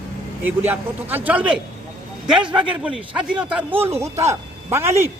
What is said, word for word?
এগুলি আর কতকাল চলবে? দেশভাগের বলি, স্বাধীনতার মূল হোতা বাঙালি